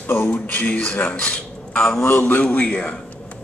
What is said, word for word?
Oh Jesus. Hallelujah.